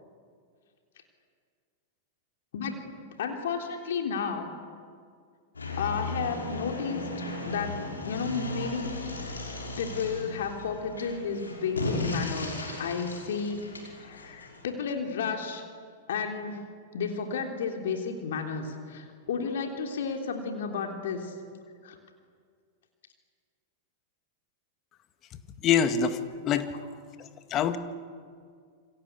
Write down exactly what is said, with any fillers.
But unfortunately, now I have noticed that you know many people have forgotten these basic manners. I see people in rush and they forget these basic manners. Would you like to say something about this? Yes, the f- like I would